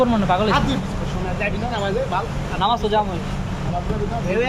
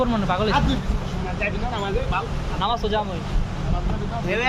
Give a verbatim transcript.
করব না পাগল নামাজ তো যাম